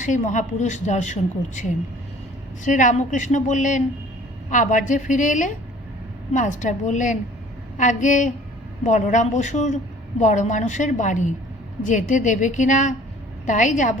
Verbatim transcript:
সেই মহাপুরুষ দর্শন করছেন। শ্রী রামকৃষ্ণ বললেন, আবার যে ফিরে এলে? মাস্টার বললেন, আগে বলরাম বসুর বড় মানুষের বাড়ি, যেতে দেবে কি না তাই যাব